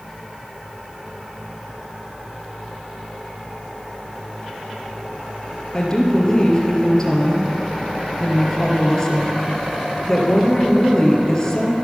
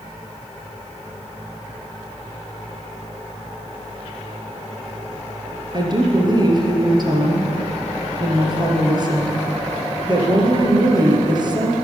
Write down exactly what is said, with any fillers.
I do believe in time, and my father said, that what we really is some